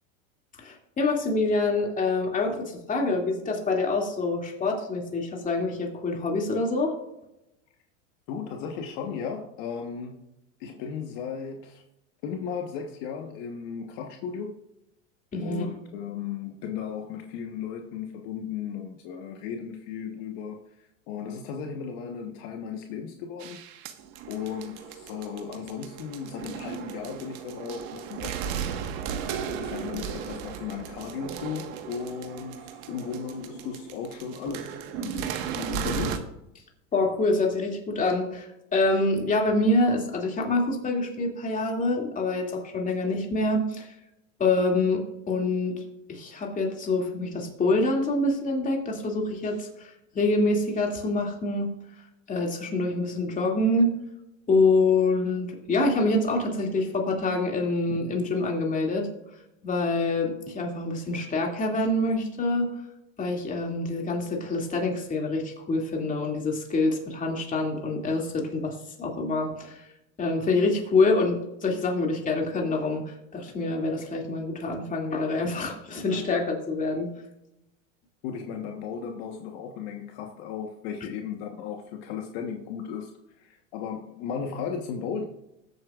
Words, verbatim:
Ja, Maximilian, ähm, einmal kurz 'ne Frage. Wie sieht das bei dir aus, so sportmäßig? Hast du irgendwelche coolen Hobbys oder so? Du, tatsächlich schon, ja. Ähm, ich bin seit fünfeinhalb, sechs Jahren im Kraftstudio Mhm. und ähm, bin da auch mit vielen Leuten verbunden und äh, rede mit vielen drüber. Und das ist tatsächlich mittlerweile ein Teil meines Lebens geworden. Und äh, ansonsten, seit einem halben Jahr bin ich dann auch ein bisschen mehr Sport machen. Da gehört jetzt erstmal für meine Cardio zu. Und im Grunde ist das auch schon alles. Ja. Und bei dir? Boah, cool, das hört sich richtig gut an. Ähm, ja, bei mir ist, also ich habe mal Fußball gespielt, ein paar Jahre, aber jetzt auch schon länger nicht mehr. Ähm, und ich habe jetzt so für mich das Bouldern so ein bisschen entdeckt. Das versuche ich jetzt regelmäßiger zu machen, äh, zwischendurch ein bisschen joggen. Und ja, ich habe mich jetzt auch tatsächlich vor ein paar Tagen im, im Gym angemeldet, weil ich einfach ein bisschen stärker werden möchte, weil ich ähm, diese ganze Calisthenics-Szene richtig cool finde und diese Skills mit Handstand und L-Sit und was auch immer. Ähm, finde ich richtig cool und solche Sachen würde ich gerne können. Darum dachte ich mir, wäre das vielleicht mal ein guter Anfang, generell einfach ein bisschen stärker zu werden. Gut, ich meine, beim Bouldern baust du doch auch eine Menge Kraft auf, welche eben dann auch für Calisthenics gut ist. Aber mal eine Frage zum Bouldern.